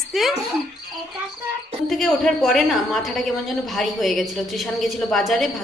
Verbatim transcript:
থেকে ওঠার পরে না মাথাটা কেমন যেন ভারী হয়ে গেছিলো। তৃষান গেছিলো বাজারে